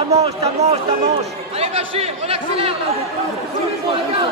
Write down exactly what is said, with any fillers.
Ta manche, ta manche, ta manche. Allez, Bachir, on accélère.